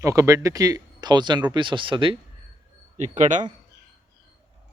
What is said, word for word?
ఒక బెడ్కి thousand rupees వస్తుంది. ఇక్కడ